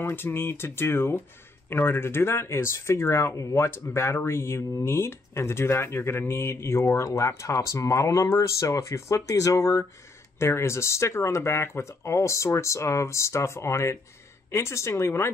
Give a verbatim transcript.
going to need to do in order to do that is figure out what battery you need. And to do that, you're going to need your laptop's model numbers. So if you flip these over, there is a sticker on the back with all sorts of stuff on it. Interestingly, when I